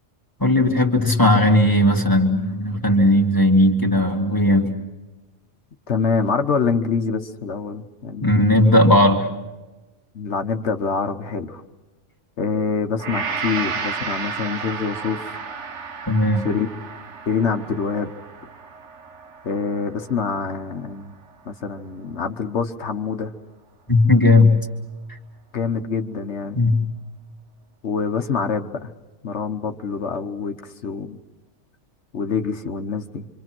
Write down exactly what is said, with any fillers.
قول لي بتحب تسمع أغاني إيه مثلا؟ فنانين زي مين كده ويا. تمام، عربي ولا انجليزي بس في الاول يعني؟ نبدأ بعرف. لا، نبدا بالعربي. حلو. إيه، بسمع كتير، بسمع مثلا جورج وسوف، شيرين تمام. شيرين عبد الوهاب. إيه، بسمع آه، مثلا عبد الباسط حمودة. جامد. جامد جدا يعني. وبسمع راب بقى، مروان بابلو بقى، وويكس و... وليجسي والناس دي.